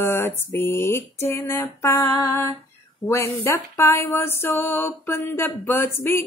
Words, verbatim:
birds baked in a pie. When the pie was opened, the birds began